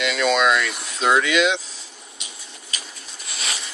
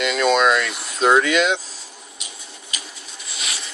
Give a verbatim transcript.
January thirtieth.